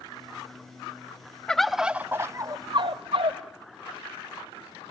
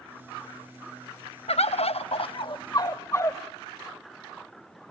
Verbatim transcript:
(no speech)